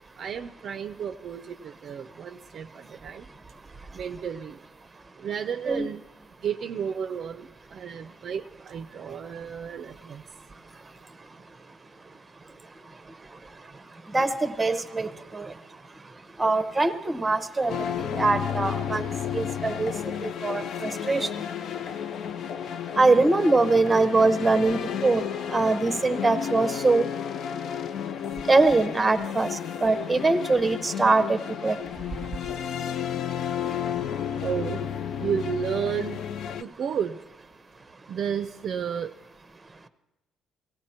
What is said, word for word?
I am trying to approach it with a one step at a time, mentally, rather Um, than getting overwhelmed uh, by it all at once. that's the best way to do it. Uh, trying to master everything at uh, once is a recipe for frustration. I remember when I was learning to code, uh, the syntax was so alien at first, but eventually it started to click. Oh, you learn to code. Does uh,